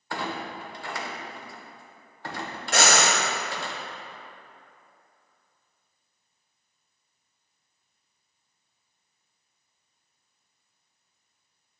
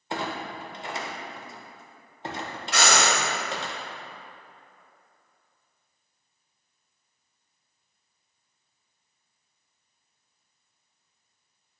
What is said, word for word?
(no speech)